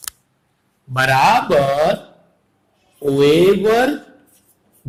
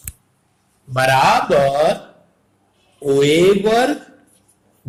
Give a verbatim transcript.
બરાબર ઓએ વર્ગ